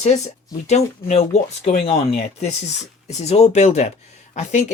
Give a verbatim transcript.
We don't know what's going on yet. This is this is all build up. I think